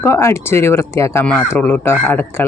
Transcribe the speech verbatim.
ഇപ്പോൾ അടിച്ചൊരു വൃത്തിയാക്കാൻ മാത്രമേ ഉള്ളൂ കേട്ടോ അടുക്കള.